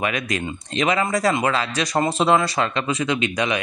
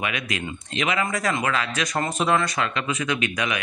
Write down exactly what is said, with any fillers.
এবারের দিন এবার আমরা জানবো রাজ্যের সমস্ত ধরনের সরকার প্রসূত বিদ্যালয়ে